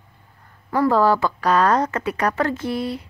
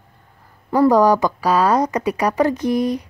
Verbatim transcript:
membawa bekal ketika pergi.